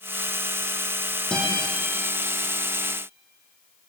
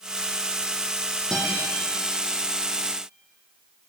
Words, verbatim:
(no speech)